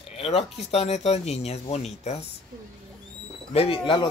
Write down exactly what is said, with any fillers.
Pero aquí están estas niñas bonitas. Baby, Lalo.